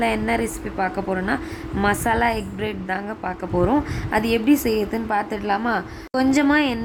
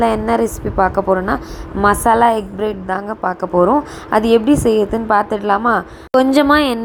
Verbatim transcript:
என்ன ரெசிபி பார்க்க போகிறோன்னா மசாலா எக் பிரெட் தாங்க பார்க்க போகிறோம். அது எப்படி செய்யறதுன்னு பார்த்துடலாமா? கொஞ்சமாக எண்ணெய்